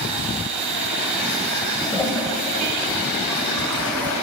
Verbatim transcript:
(no speech)